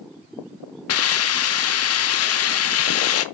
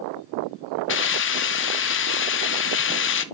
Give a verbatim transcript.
(no speech)